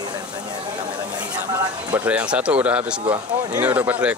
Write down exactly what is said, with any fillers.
Lensanya kameranya yang sama. Baterai yang satu udah habis gua. Ini udah baterai